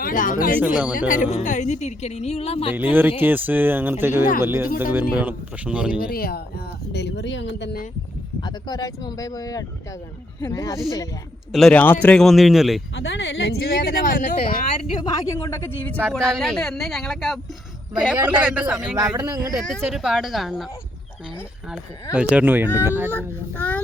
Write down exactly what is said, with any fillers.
Delivery case അങ്ങനത്തെ വലിയ ഇതൊക്കെ വരുമ്പോഴാണ് പ്രശ്നം എന്ന് പറഞ്ഞു കഴിഞ്ഞാൽ ഡെലിവറി അങ്ങനെ തന്നെ അതൊക്കെ ഒരാഴ്ച മുമ്പേ പോയി അഡ്മിറ്റ് ആകാണ്. അത് ചെയ്യാം. അല്ല രാത്രിയൊക്കെ വന്നു കഴിഞ്ഞാലേ അതാണ് ആരുടെയോ ഭാഗ്യം കൊണ്ടൊക്കെ ജീവിച്ചു ഞങ്ങളൊക്കെ അവിടെ നിന്ന് ഇങ്ങോട്ട് എത്തിച്ചൊരു പാട് കാണണം ആൾക്ക്.